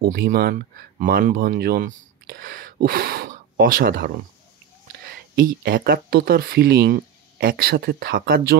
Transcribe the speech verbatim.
অভিমান, মানভঞ্জন, উফ অসাধারণ। এই একাত্মতার ফিলিং একসাথে থাকার জন্য